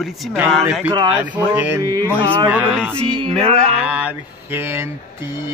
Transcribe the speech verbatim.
Politie, Argentina.